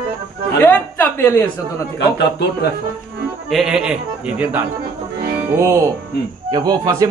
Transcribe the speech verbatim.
Eita, beleza, dona Teresa. Cantar todo é fácil. É, é, é, é verdade. Ô, hum. eu vou fazer